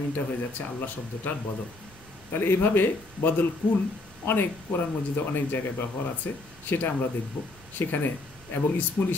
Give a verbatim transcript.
এটা হয়ে যাচ্ছে আল্লাহ শব্দটার বদল। তাহলে এইভাবে বদল কুল অনেক কোরআন মজিদে অনেক জায়গায় ব্যবহার আছে, সেটা আমরা দেখব সেখানে। এবং ইসমুল